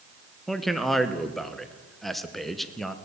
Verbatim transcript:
One can argue about it as a page, you know,